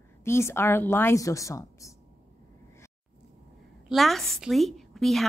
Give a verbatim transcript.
These are lysosomes. Lastly, we have